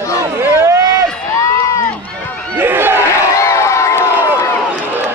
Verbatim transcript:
Yes! Yeah!